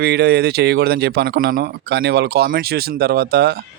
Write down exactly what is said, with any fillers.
video ఏది చేయకూడదని చెప్పి అనుకున్నాను, కానీ వాళ్ళ కామెంట్స్ చూసిన తర్వాత